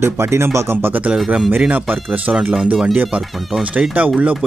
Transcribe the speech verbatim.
பட்டினம்பாக்கம் பக்கத்துல இருக்கிற மெரினா பார்க் ரெஸ்டாரண்ட்ல வந்து வண்டியை பார்க் பண்ணிட்டோம். ஸ்ட்ரைட்டா உள்ள